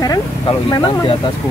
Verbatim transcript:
Sekarang kalau memang di atas